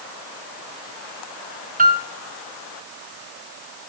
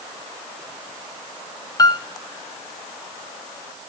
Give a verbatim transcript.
(no speech)